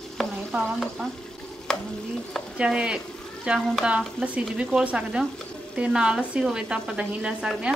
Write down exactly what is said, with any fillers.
मैं पावांगे आप जी। चाहे चाहो तो लस्सी च भी घोल सकते हो, तो ना लस्सी होवे तो आप दही लै सकते हैं।